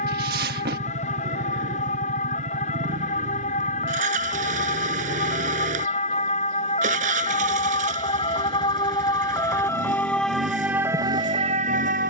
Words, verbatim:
(no speech)